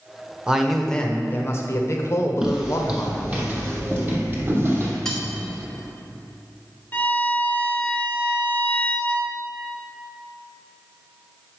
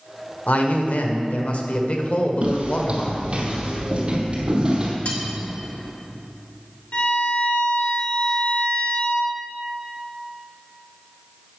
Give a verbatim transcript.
I knew then there must be a big hole below the waterline.